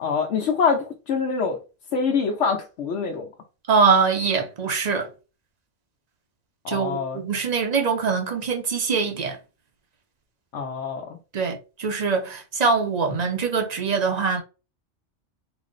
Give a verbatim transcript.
哦，你是画就是那种 C D 画图的那种吗？呃，也不是，就哦不是那那种，可能更偏机械一点。哦对，就是像我们这个职业的话。